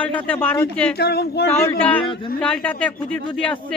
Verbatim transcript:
চালটাতে বার হচ্ছে, চাউলটা চালটাতে খুদি টুদি আসছে।